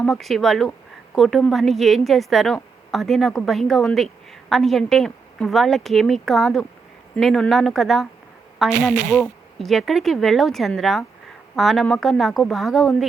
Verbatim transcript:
కామాక్షి వాళ్ళు కుటుంబాన్ని ఏం చేస్తారో అదే నాకు భయంగా ఉంది అని అంటే, వాళ్ళకేమీ కాదు, నేనున్నాను కదా, అయినా నువ్వు ఎక్కడికి వెళ్ళవు చంద్ర, ఆ నమ్మకం నాకు బాగా ఉంది